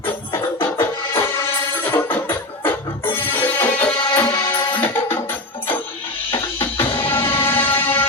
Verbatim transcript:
(no speech)